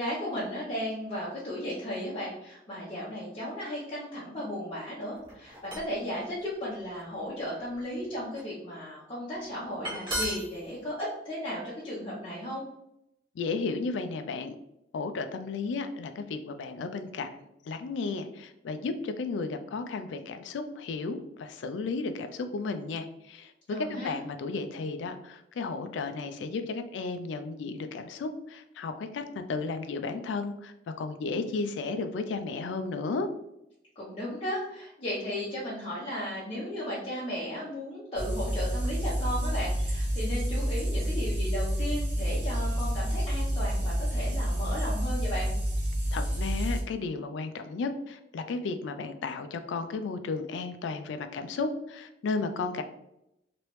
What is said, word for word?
Gái của mình nó đang vào cái tuổi dậy thì á bạn, mà dạo này cháu nó hay căng thẳng và buồn bã nữa. Bạn có thể giải thích giúp mình là hỗ trợ tâm lý trong cái việc mà công tác xã hội làm gì để có ích thế nào cho cái trường hợp này không? Dễ hiểu như vậy nè bạn. Hỗ trợ tâm lý á, là cái việc mà bạn ở bên cạnh, lắng nghe và giúp cho cái người gặp khó khăn về cảm xúc hiểu và xử lý được cảm xúc của mình nha. Với các Ừ các ha, bạn mà tuổi dậy thì đó, cái hỗ trợ này sẽ giúp cho các em nhận diện được cảm xúc, học cái cách là tự làm dịu bản thân và còn dễ chia sẻ được với cha mẹ hơn nữa. cũng đúng đó. Vậy thì cho mình hỏi là nếu như mà cha mẹ á, muốn tự hỗ trợ tâm lý cho con á bạn, thì nên chú ý những cái điều gì đầu tiên để cho con cảm thấy an toàn và có thể là mở lòng hơn vậy bạn? Thật ra á, cái điều mà quan trọng nhất là cái việc mà bạn tạo cho con cái môi trường an toàn về mặt cảm xúc, nơi mà con